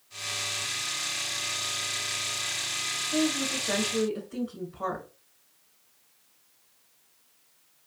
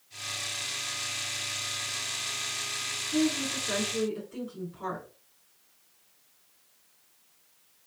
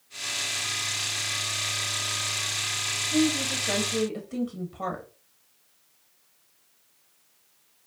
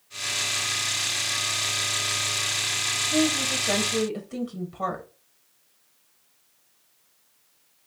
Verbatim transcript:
Think is essentially a thinking part.